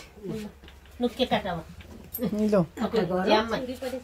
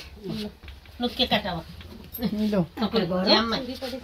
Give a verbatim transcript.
नुक्के काटावा लो